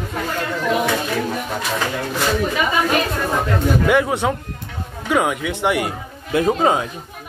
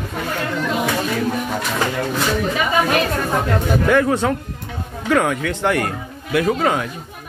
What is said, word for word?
Beijo, são grande, vê esse daí. Beijo grande.